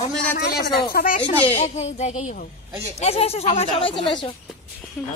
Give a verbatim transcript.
সবাই একসাথে এক জায়গায় হোক। এসো এসো সবাই সবাই চলে এসো।